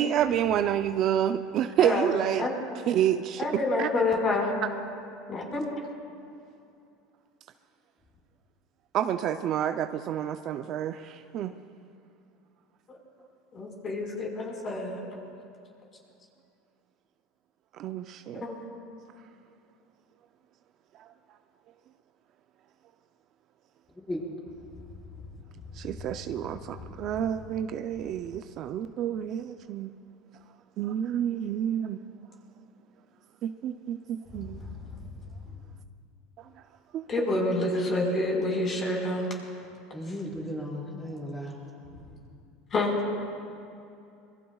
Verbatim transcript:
I been one on you, girl. Like, bitch. I'm finna take some more. I gotta put some on my stomach first. Hmm. Let's see, stay outside. Oh, shit. She said she wants some love and gay, some poetry. Mm-hmm. That boy was looking so good with his shirt on. He was looking on. I ain't gonna lie. Huh?